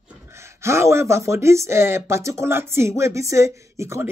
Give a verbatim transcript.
However, for this uh, particular thing, where we say he can't